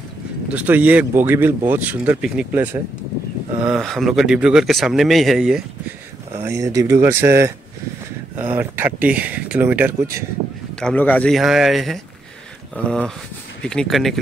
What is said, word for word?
दोस्तों ये एक बोगीबिल बहुत सुंदर पिकनिक प्लेस है। आ, हम लोग का डिब्रूगढ़ के सामने में ही है ये। आ, ये डिब्रूगढ़ से थर्टी किलोमीटर कुछ। तो हम लोग आज यहाँ आए हैं पिकनिक करने के लिए।